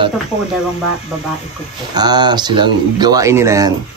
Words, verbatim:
Ito po, dalawang ba babae ko po. Ah, silang gawain nila yan.